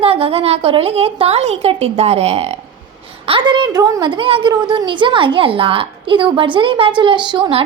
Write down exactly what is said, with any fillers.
ಗಗನ ಕೊರಳಿಗೆ ತಾಳಿ ಕಟ್ಟಿದ್ದಾರೆ. ಆದರೆ ಡ್ರೋನ್ ಮದುವೆ ಆಗಿರುವುದು ನಿಜವಾಗಿ ಅಲ್ಲ. ಇದು ಭರ್ಜರಿ ಬ್ಯಾಚುಲರ್ ಶೋನ